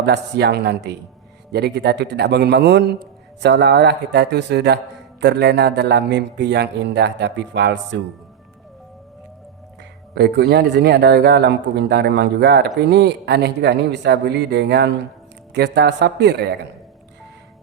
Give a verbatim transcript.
belas siang nanti. Jadi kita itu tidak bangun-bangun, seolah-olah kita itu sudah terlena dalam mimpi yang indah tapi palsu. Berikutnya di sini ada juga lampu bintang remang juga, tapi ini aneh juga, ini bisa beli dengan kristal sapir ya kan.